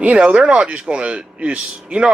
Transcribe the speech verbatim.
You know, they're not just going to just, you know,